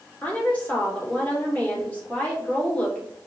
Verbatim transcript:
I never saw but one other man whose quiet, droll look